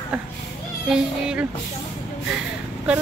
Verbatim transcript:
Esil.